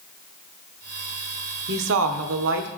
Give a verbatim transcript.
He saw how the light